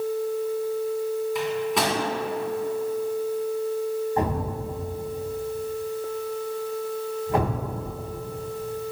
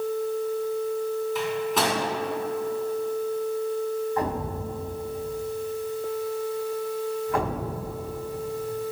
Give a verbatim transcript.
(no speech)